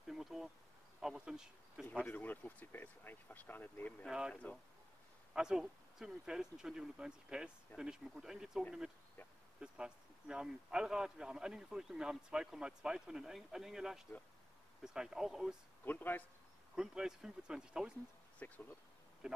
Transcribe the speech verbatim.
den Motor, aber sonst das ich würde die hundertfünfzig P S eigentlich fast gar nicht nehmen. Ja, ja also, genau. Also zum Empfehlen sind schon die hundertneunzig P S, ja. Dann ist man gut eingezogen ja. damit. Ja. Das passt. Wir haben Allrad, wir haben Anhängevorrichtung, wir haben zwei Komma zwei Tonnen Anhängelast. Ja. Das reicht auch aus. Grundpreis? Grundpreis fünfundzwanzigtausendsechshundert.